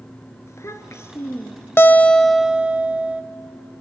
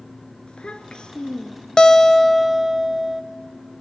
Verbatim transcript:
Puppy.